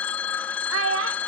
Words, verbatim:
Ayah.